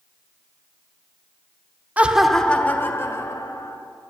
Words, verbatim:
(no speech)